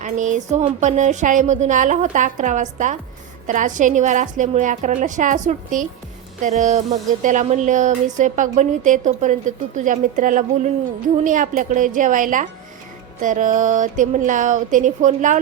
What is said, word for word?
आणि सोहम पण शाळेमधून आला होता अकरा वाजता. तर आज शनिवार असल्यामुळे अकराला शाळा सुटती. तर मग त्याला म्हणलं मी स्वयंपाक बनविते, तोपर्यंत तू तुझ्या मित्राला बोलून घेऊन ये आपल्याकडे जेवायला. तर ते म्हणला, त्याने फोन लावला